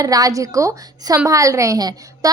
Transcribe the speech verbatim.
राज्य को संभाल रहे हैं। तो